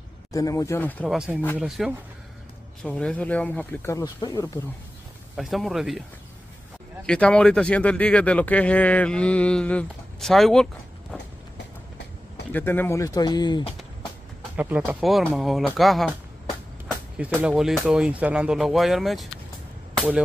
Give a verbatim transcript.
Tenemos ya nuestra base de inmigración. Sobre eso le vamos a aplicar los papers, pero ahí estamos ready ya. Aquí estamos ahorita haciendo el digger de lo que es el sidewalk. Ya tenemos listo ahí la plataforma o la caja. Aquí está el abuelito instalando la wire mesh.